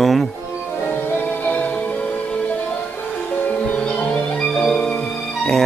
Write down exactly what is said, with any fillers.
Boom.